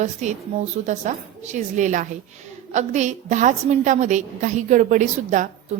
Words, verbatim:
व्यवस्थित मऊसूत असा शिजलेला आहे. अगदी दहाच मिनिटांमध्ये काही गडबडी सुद्धा तुम्ही